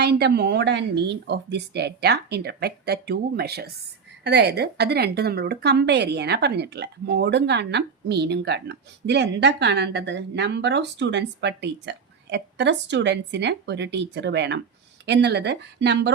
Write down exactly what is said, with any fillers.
Find the mode and mean of this data, interpret the two measures. അതായത് അത് രണ്ടും നമ്മളോട് കമ്പയർ ചെയ്യാനാണ് പറഞ്ഞിട്ടുള്ളത്. മോഡും കാണണം, മീനും കാണണം. ഇതിലെന്താ കാണേണ്ടത്? Number of students per teacher, എത്ര സ്റ്റുഡൻസിന് ഒരു ടീച്ചർ വേണം എന്നുള്ളത്. നമ്പർ